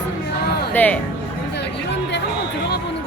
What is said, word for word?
네. 그냥 이런데 한번 들어가 보는